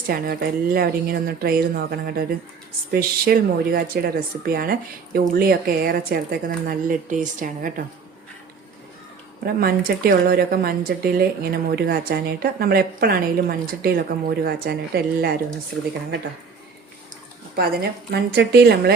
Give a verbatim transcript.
ആണ് കേട്ടോ. എല്ലാവരും ഇങ്ങനെ ഒന്ന് ട്രൈ ചെയ്ത് നോക്കണം കേട്ടോ. ഒരു സ്പെഷ്യൽ മോരുകാച്ചിയുടെ റെസിപ്പിയാണ്. ഈ ഉള്ളിയൊക്കെ ഏറെ ചേർത്തേക്കുന്നത് നല്ല ടേസ്റ്റാണ് കേട്ടോ. ഇവിടെ മൺചട്ടി ഉള്ളവരൊക്കെ മൺചട്ടിയിൽ ഇങ്ങനെ മോര് കാച്ചാനായിട്ട്, നമ്മൾ എപ്പോഴാണെങ്കിലും മൺചട്ടിയിലൊക്കെ മോര് കാച്ചാനായിട്ട് എല്ലാവരും ഒന്ന് ശ്രദ്ധിക്കണം കേട്ടോ. അപ്പോൾ അതിന് മൺചട്ടിയിൽ നമ്മൾ